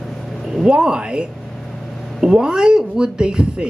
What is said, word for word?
Why, why would they think